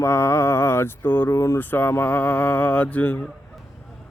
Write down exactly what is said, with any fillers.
সমাজ তরুণ সমাজ।